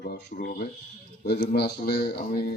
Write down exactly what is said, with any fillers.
শুরু হবে। তো এই জন্য আসলে আমি